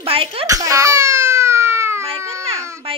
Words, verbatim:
bye कर bye कर bye कर ना बाय